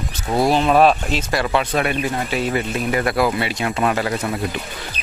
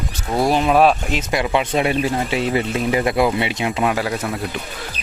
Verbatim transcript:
അപ്പോൾ നമ്മളെ ഈ സ്പെയർ പാർട്സ് കടയിലും പിന്നെ മറ്റേ ഈ വെൽഡിങ്ങിൻ്റെ ഇതൊക്കെ മേടിക്കാൻ കിട്ടുന്ന കടയിലൊക്കെ ചെന്ന് കിട്ടും.